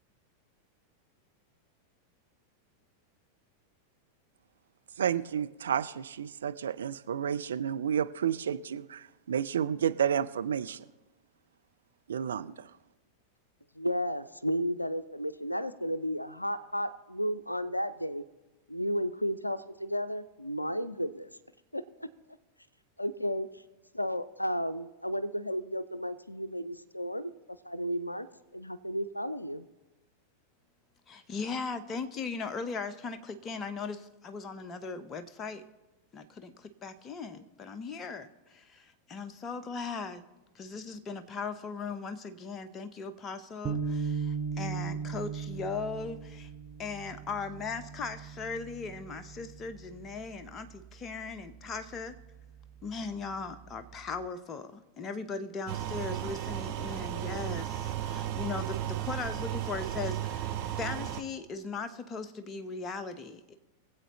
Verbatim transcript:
Thank you, Tasha. She's such an inspiration, and we appreciate you. Make sure we get that information. Yolanda. Yes, we need that information. That is going to be a hot, hot group on that day. You and Queen Chelsea together? My goodness. Okay, so um, I want to go ahead and yield the mic to you, Lady Storm, for final remarks, and how can we follow you? Yeah, thank you. You know, earlier I was trying to click in. I noticed I was on another website and I couldn't click back in, but I'm here. And I'm so glad because this has been a powerful room once again. Thank you, Apostle and Coach Yo and our mascot Shirley and my sister Janae and Auntie Karen and Tasha. Man, y'all are powerful. And everybody downstairs listening in, yes. You know, the, the quote I was looking for, it says, fantasy is not supposed to be reality.